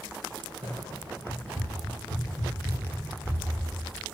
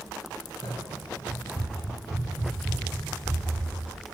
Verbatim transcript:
(no speech)